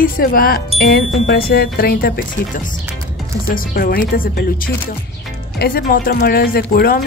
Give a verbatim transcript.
Y se va en un precio de treinta pesitos. Está súper bonita ese peluchito. Ese otro modelo es de Kuromi.